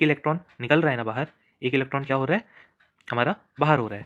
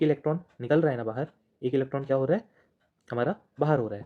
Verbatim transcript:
Electron निकल रहा है ना बाहर, एक इलेक्ट्रॉन क्या हो रहा है हमारा बाहर हो रहा है।